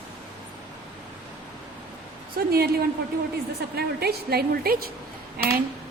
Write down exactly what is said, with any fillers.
So nearly one forty volt is the supply voltage, line voltage, and